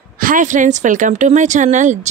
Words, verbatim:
Hi friends, welcome to my channel